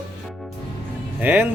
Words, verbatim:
And